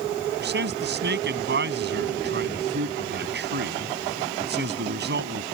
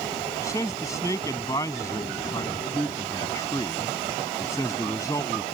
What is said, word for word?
It says the snake advises her to try to fruit of that tree. It says the result will